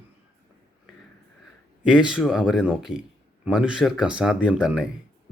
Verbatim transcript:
യേശു അവരെ നോക്കി, മനുഷ്യർക്ക് അസാധ്യം തന്നെ,